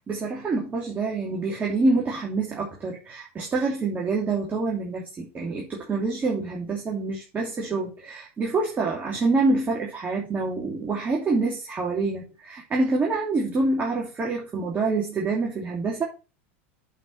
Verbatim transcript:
بصراحة النقاش ده يعني بيخلّيني متحمسة أكتر أشتغل في المجال ده وأطوّر من نفسي، يعني التكنولوجيا والهندسة مش بس شغل، دي فرصة عشان نعمل فرق في حياتنا و وحياة الناس حوالينا. أنا كمان عندي فضول أعرف رأيك في موضوع الاستدامة في الهندسة.